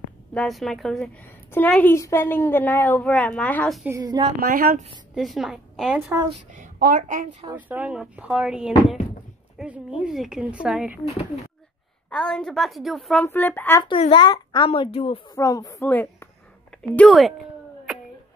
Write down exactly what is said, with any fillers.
That's my cousin. Tonight he's spending the night over at my house. This is not my house. This is my aunt's house. Our aunt's house. We're throwing a party in there. There's music inside. Alan's about to do a front flip. After that, I'm going to do a front flip. Do it.